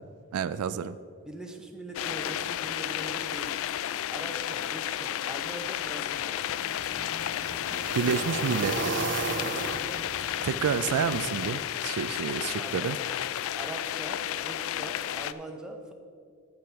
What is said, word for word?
Evet, hazırım. Birleşmiş Milletler Birleşmiş Milletler. Tekrar sayar mısın bu şey, şey, şıkları? Arapça, Rusça, Almanca,